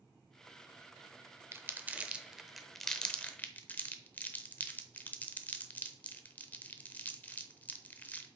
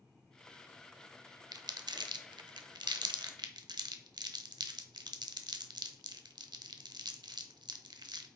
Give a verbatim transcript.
(no speech)